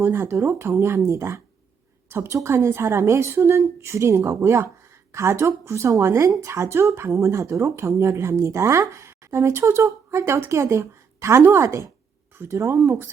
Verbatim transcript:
하도록 격려합니다. 접촉하는 사람의 수는 줄이는 거고요. 가족 구성원은 자주 방문하도록 격려를 합니다. 그 다음에 초조할 때 어떻게 해야 돼요? 단호하되 부드러운 목소리